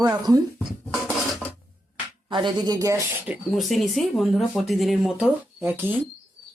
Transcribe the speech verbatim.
এখন আর এদিকে গ্যাস মুছে নিছি বন্ধুরা, প্রতিদিনের মতো একই